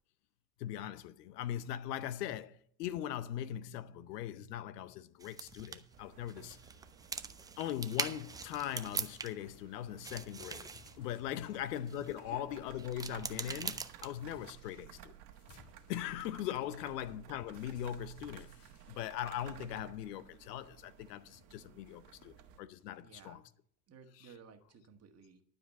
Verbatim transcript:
to be honest with you. I mean, it's not, like I said, even when I was making acceptable grades, it's not like I was this great student. I was never this, only one time I was a straight A student. I was in the second grade. But like, I can look at all the other grades I've been in, I was never a straight A student. So I was kind of like, kind of a mediocre student. But I, I don't think I have mediocre intelligence. I think I'm just, just a mediocre student, or just not a yeah. strong student. They're, they're like two completely